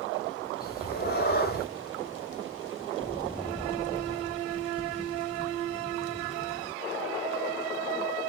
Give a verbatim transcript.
(no speech)